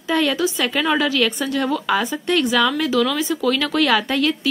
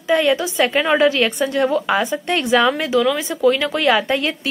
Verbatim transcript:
है या तो सेकंड ऑर्डर रिएक्शन जो है वो आ सकता है एग्जाम में, दोनों में से कोई ना कोई आता है। ये